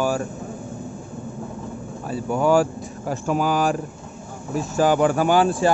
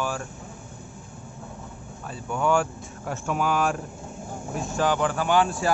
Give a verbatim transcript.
और आज बहुत कस्टमर उड़ीसा बर्धमान से